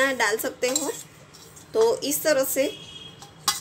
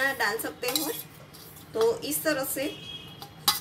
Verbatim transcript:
डाल सकते हो। तो इस तरह से